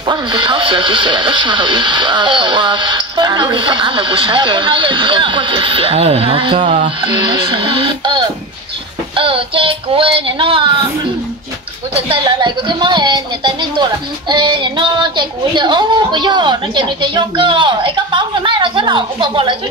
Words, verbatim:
quá trình tôi tháo xẻ chỉ xẻ đó xong rồi cậu lúc đi tập ăn được buổi sáng kèm cậu có chuyện xẻ ờ nó có ờ ờ che của em nó của chân tay lại lại của cái mới này tay nên tôi là ê nó che của em ô bây giờ nó che được che vô cơ ấy có bóng cái máy nó sẽ lỏng của bộ bộ lại